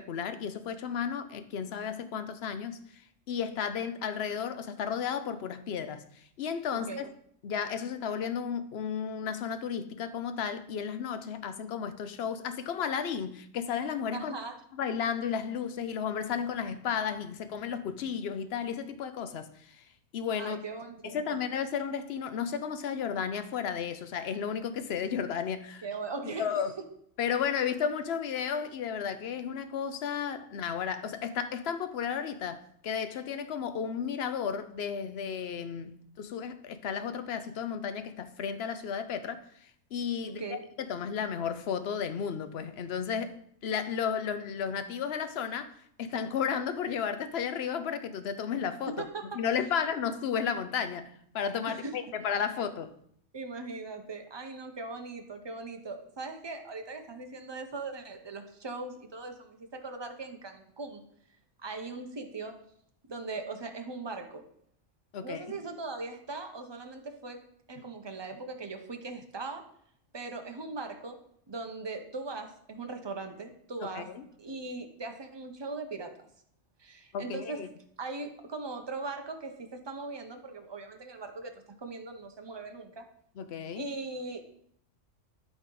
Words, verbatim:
y eso fue hecho a mano, eh, quién sabe hace cuántos años, y está de, alrededor, o sea, está rodeado por puras piedras. Y entonces okay. ya eso se está volviendo un, un, una zona turística como tal, y en las noches hacen como estos shows, así como Aladdin, que salen las mujeres con, bailando y las luces, y los hombres salen con las espadas y se comen los cuchillos y tal, y ese tipo de cosas. Y bueno, Ay, ese también debe ser un destino, no sé cómo sea Jordania fuera de eso, o sea, es lo único que sé de Jordania. Qué bueno. Okay. Pero bueno, he visto muchos videos y de verdad que es una cosa, nah, o sea, está, es tan popular ahorita que de hecho tiene como un mirador desde, tú subes, escalas otro pedacito de montaña que está frente a la ciudad de Petra y okay. te tomas la mejor foto del mundo, pues. Entonces, la, lo, lo, los nativos de la zona están cobrando por llevarte hasta allá arriba para que tú te tomes la foto. Si no les pagas, no subes la montaña para tomarte para la foto. Imagínate, ay no, qué bonito, qué bonito. ¿Sabes qué? Ahorita que estás diciendo eso de, de los shows y todo eso, me hiciste acordar que en Cancún hay un sitio donde, o sea, es un barco. Okay. No sé si eso todavía está o solamente fue en, como que en la época que yo fui que estaba, pero es un barco donde tú vas, es un restaurante, tú vas okay. y te hacen un show de piratas. Okay. Entonces hay como otro barco que sí se está moviendo, porque obviamente en el barco que tú estás comiendo no se mueve nunca. Okay. Y